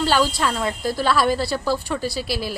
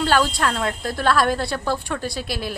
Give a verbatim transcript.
Blouse छान वाटतोय. तुला हवे तसे पफ छोटेसे केलेले.